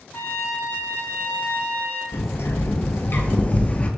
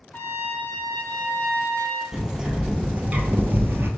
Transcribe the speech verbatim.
(no speech)